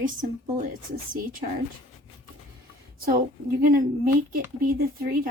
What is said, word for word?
Very simple. It's a C charge. So you're going to make it be the three